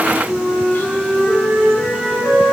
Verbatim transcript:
(no speech)